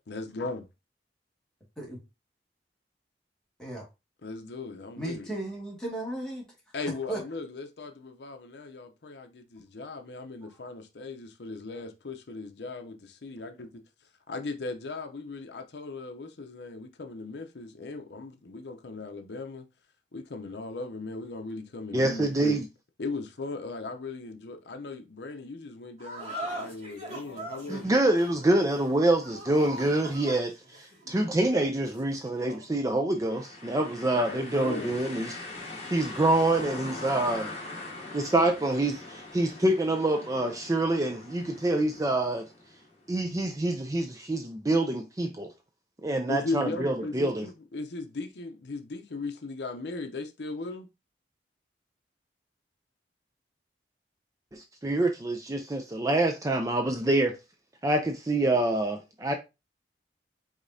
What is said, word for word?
Let's go. Yeah. Let's do it. I'm meeting tonight. Hey, well, look, let's start the revival now. Y'all pray I get this job, man. I'm in the final stages for this last push for this job with the city. I get the, I get that job. We really, I told her, uh, what's his name? We coming to Memphis, and I'm, we gonna come to Alabama. We coming all over, man. We gonna really come in. Yes, indeed. It was fun. Like, I really enjoyed. I know, Brandon, you just went down. To good. It was good. Elder Wells is doing good. He had two teenagers recently. They received the Holy Ghost. That was uh, they're doing good. He's he's growing and he's uh, discipling. He's he's picking them up uh, surely, and you can tell he's uh, he, he's he's he's he's building people and not trying to build a building. Is his deacon? His deacon recently got married. They still with him? Spiritually, it's just since the last time I was there, I could see uh I